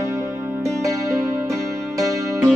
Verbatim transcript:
(no speech)